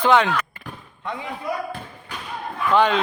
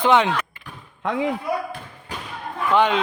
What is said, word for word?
One. Hangin. Pal.